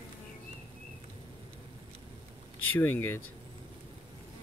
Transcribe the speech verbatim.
chewing it.